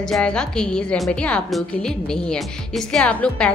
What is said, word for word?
जाएगा कि ये रेमेडी आप लोगों के लिए नहीं है। इसलिए आप लोग पैन